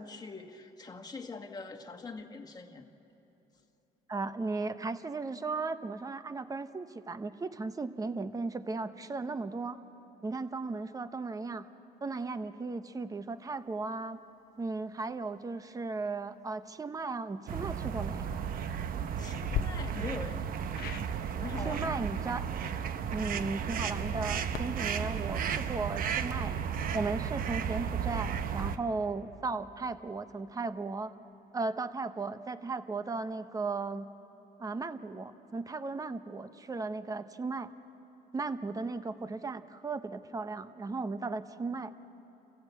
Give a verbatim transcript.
去尝试一下那个潮汕那边的方言。呃，你还是就是说怎么说呢？按照个人兴趣吧，你可以尝试一点点，但是不要吃的那么多。你看，刚我们说到东南亚，东南亚你可以去，比如说泰国啊，嗯，还有就是呃清迈啊，你清迈去过没？没有，很好清迈玩。你知道，嗯，挺好玩的。前几年我去过清迈，我们是从柬埔寨，然后到泰国，从泰国，呃，到泰国，在泰国的那个啊、曼谷，从泰国的曼谷去了那个清迈，曼谷的那个火车站特别的漂亮，然后我们到了清迈，